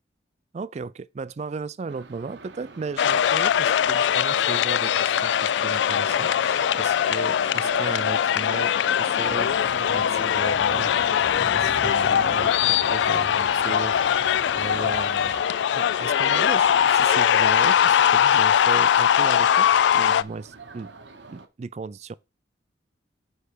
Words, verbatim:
Ok, ok. Ben, tu m'enverras ça à un autre moment, peut-être, mais je me demandais parce que justement, c'est le genre de questions que je trouve intéressant. Est-ce que, est-ce qu'un être humain tout seul sentir vraiment la différence entre être dans la nature et euh, à, à ce moment-là, si c'est vrai, si c'est très bien fait, un peu la recherche, ou du moins s- l- les conditions.